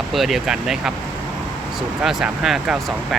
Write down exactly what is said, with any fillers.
เบอร์เดียวกันนะครับศูนย์ เก้า สาม ห้า เก้า สอง แปด